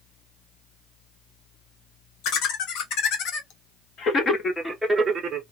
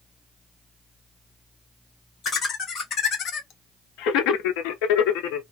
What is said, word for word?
(no speech)